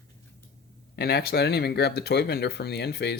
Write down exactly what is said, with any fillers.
And actually, I didn't even grab the toy bender from the end phase.